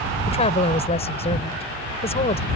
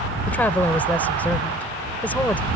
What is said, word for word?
The traveller was less observant. His whole